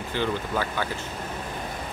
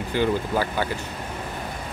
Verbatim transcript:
included with the black package.